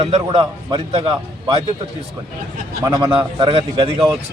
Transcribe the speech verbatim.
అందరూ కూడా మరింతగా బాధ్యత తీసుకొని మన మన తరగతి గది కావచ్చు,